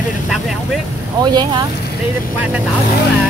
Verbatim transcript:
Đi được tập thì không biết. Ồ vậy hả? Đi qua xe đỏ xíu là